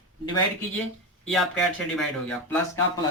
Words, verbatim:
divide कीजिए, ये आपका ऐड से डिवाइड हो गया, प्लस का प्लस